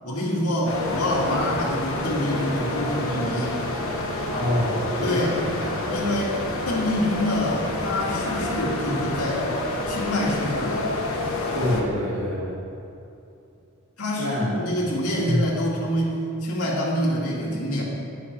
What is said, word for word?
我跟你说，我老妈还是邓丽君的夫人。对，因为邓丽君呢，她去世就是在清迈逝世。对。她是那个酒店现在都成为清迈当地的这个景点。